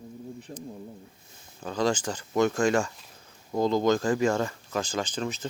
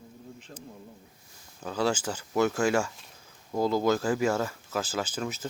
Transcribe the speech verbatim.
Burada bir şey mi var lan? Arkadaşlar Boyka'yla oğlu Boyka'yı bir ara karşılaştırmıştık.